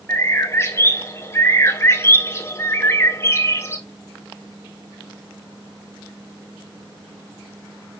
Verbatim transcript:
(no speech)